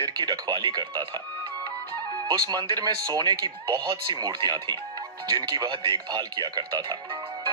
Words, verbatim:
मंदिर की रखवाली करता था। उस मंदिर में सोने की बहुत सी मूर्तियां थीं, जिनकी वह देखभाल किया करता था।